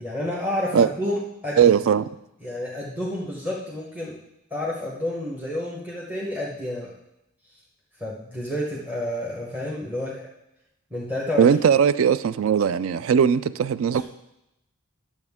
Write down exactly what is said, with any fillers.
يعني انا اعرف قدهم ايوه قدي، فاهم. يعني قدهم بالظبط، ممكن اعرف قدهم زيهم كده تاني قدي انا. فبالنسبه لي تبقى فاهم اللي هو من طب انت تلاتة وعشرين. رايك ايه اصلا في الموضوع ده؟ يعني حلو ان انت تصاحب ناس